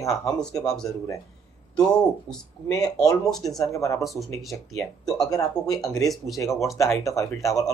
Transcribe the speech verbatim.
हाँ हम उसके बाप जरूर हैं, तो उसमें ऑलमोस्ट इंसान के बराबर सोचने की शक्ति है। तो अगर आपको कोई अंग्रेज पूछेगा what's the height of Eiffel tower